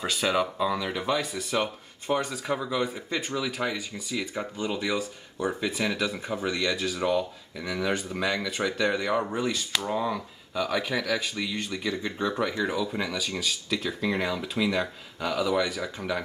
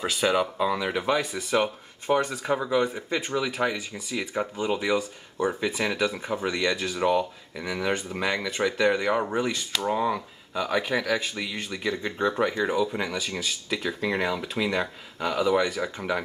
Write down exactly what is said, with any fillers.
for setup on their devices. So as far as this cover goes, it fits really tight. As you can see, it's got the little deals where it fits in. It doesn't cover the edges at all. And then there's the magnets right there. They are really strong. Uh, I can't actually usually get a good grip right here to open it unless you can stick your fingernail in between there. Uh, otherwise, I come down